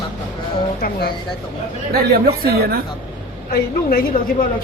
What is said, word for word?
โอ้จังเลยได้ตรงได้เหลี่ยมยกสี่นะไอ้ลูกไหนที่เราคิดว่าเรา